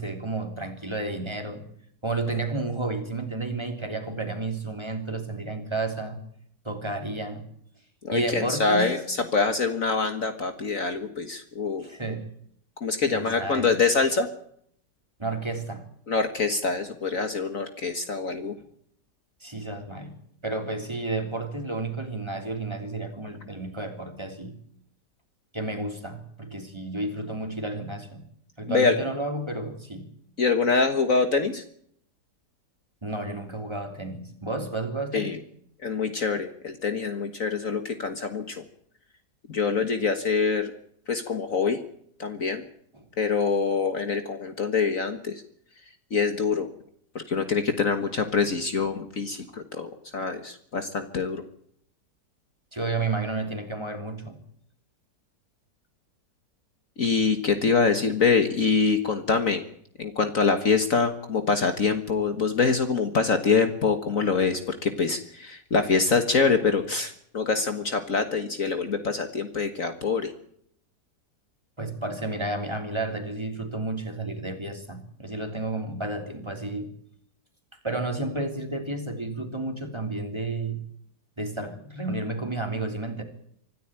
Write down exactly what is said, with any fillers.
esté como tranquilo de dinero, como lo tendría como un hobby, ¿sí me entiendes? Y me dedicaría, compraría mis instrumentos, los tendría en casa, tocaría. No, Y y quién sabe, deportes, se puede hacer una banda, papi, de algo, pues. Uh, ¿cómo es que quién llama cuando es sabe, de salsa? una orquesta, Una orquesta, eso, podría hacer una orquesta o algo. sí, sabes, mae. Pero pues sí, deportes, lo único el gimnasio, el gimnasio sería como el, el único deporte así que me gusta, porque sí, yo disfruto mucho ir al gimnasio. Ve, Actualmente no al- lo hago, pero sí. ¿y alguna vez has jugado tenis? No, yo nunca he jugado tenis. ¿Vos? ¿Vos jugado tenis? Sí, es muy chévere. El tenis es muy chévere, solo que cansa mucho. Yo lo llegué a hacer, pues, como hobby también, pero en el conjunto donde vivía antes. Y es duro, porque uno tiene que tener mucha precisión física, todo, ¿sabes? Bastante duro. Sí, yo me imagino que tiene que mover mucho. ¿Y qué te iba a decir? Ve, y contame, en cuanto a la fiesta como pasatiempo, ¿vos ves eso como un pasatiempo? ¿Cómo lo ves? Porque pues la fiesta es chévere, pero no gasta mucha plata y si se le vuelve pasatiempo se queda pobre. Pues, parce, mira, a mí, a mí la verdad yo sí disfruto mucho de salir de fiesta. Yo sí lo tengo como un pasatiempo así. Pero no siempre es ir de fiesta, yo disfruto mucho también de, de estar, reunirme con mis amigos, ¿sí me entiendes?